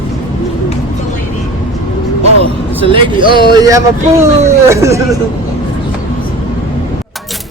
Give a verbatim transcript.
Oh, it's a lady. Oh, you have a pool.